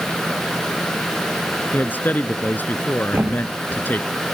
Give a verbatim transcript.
We had studied the place before and meant to take